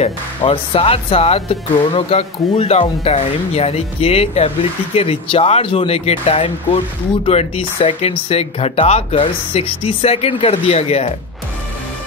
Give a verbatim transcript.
और साथ साथ क्रोनो का कूल डाउन टाइम यानी कि एबिलिटी के रिचार्ज होने के टाइम को दो सौ बीस सेकंड से घटाकर साठ सेकंड कर दिया गया है।